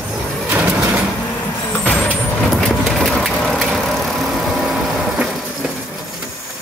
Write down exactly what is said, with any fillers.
(no speech)